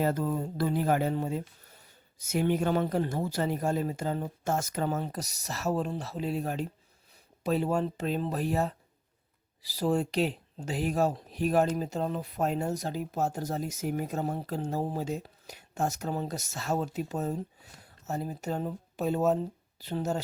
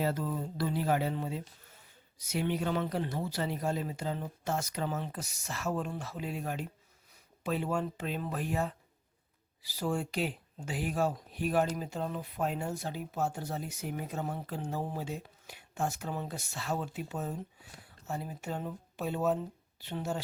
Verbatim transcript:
या दो दोन्ही गाड्यांमध्ये. सेमी क्रमांक नऊचा निकाल आहे मित्रांनो. तास क्रमांक सहावरून धावलेली गाडी. पैलवान प्रेम भैया सोळके दहीगाव ही गाडी मित्रांनो फायनलसाठी पात्र झाली सेमी क्रमांक नऊमध्ये तास क्रमांक सहावरती पळून. आणि मित्रांनो पैलवान सुंदर